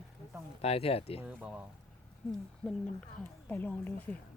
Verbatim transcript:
ต้องตายแท้ติมือเบาๆอืมมันมันค่ะไปลองดูสิ